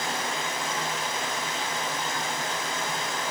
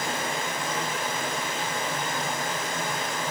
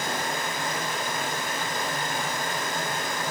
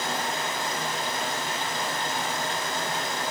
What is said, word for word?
(no speech)